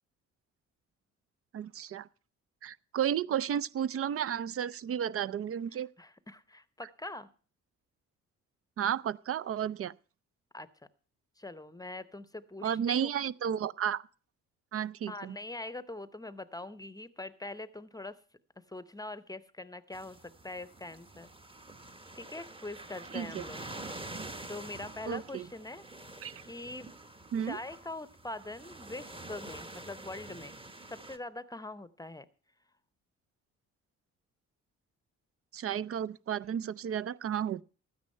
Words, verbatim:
अच्छा, कोई नहीं, क्वेश्चंस पूछ लो, मैं आंसर्स भी बता दूंगी उनके। पक्का? हाँ पक्का, और क्या। अच्छा, चलो मैं तुमसे और पूछती नहीं हूँ। आए तो वो आ, हाँ ठीक हाँ, है। नहीं आएगा तो वो तो मैं बताऊंगी ही, पर पहले तुम थोड़ा स- सोचना और गेस करना क्या हो सकता है इसका आंसर। ठीक है, क्विज करते हैं ठीक हम लोग। है। तो मेरा पहला ओके। क्वेश्चन है कि हम्म। चाय का उत्पादन विश्व में, मतलब वर्ल्ड में, सबसे ज्यादा कहाँ होता है? चाय का उत्पादन सबसे ज्यादा कहाँ हो